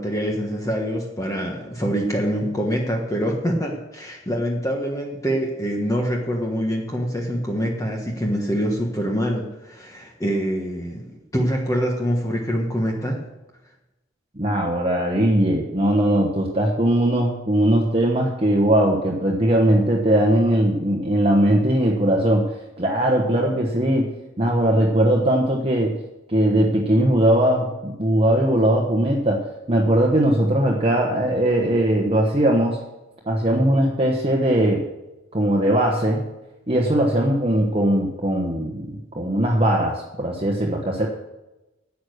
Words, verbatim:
materiales necesarios para fabricarme un cometa, pero lamentablemente eh, no recuerdo muy bien cómo se hace un cometa, así que me salió súper mal. Eh, ¿tú recuerdas cómo fabricar un cometa? Nah, ahora, Guille, no, no, no, tú estás con unos, con unos temas que, wow, que prácticamente te dan en el, en la mente y en el corazón. Claro, claro que sí. Nah, ahora recuerdo tanto que, que de pequeño jugaba, jugaba y volaba cometa. Me acuerdo que nosotros acá eh, eh, lo hacíamos, hacíamos una especie de, como de base, y eso lo hacíamos con, con, con, con unas varas, por así decirlo. Acá se